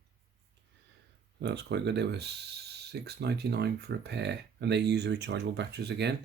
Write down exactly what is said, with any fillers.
So that's quite good. They were six ninety-nine for a pair, and they use the rechargeable batteries again.